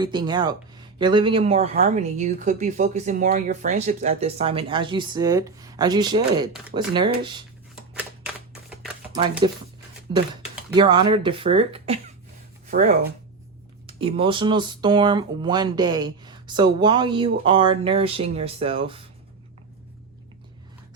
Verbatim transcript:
everything out. You're living in more harmony. You could be focusing more on your friendships at this time. And as you said, as you should. What's nourish? Like the, the, your honor, defer. For real. Emotional storm one day. So while you are nourishing yourself,